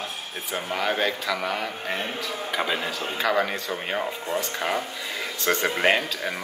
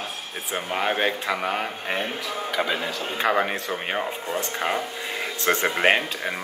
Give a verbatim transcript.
It's a Malbec, Tannat and Cabernet Sauvignon. Cabernet Sauvignon, of course, Cab. So it's a blend, and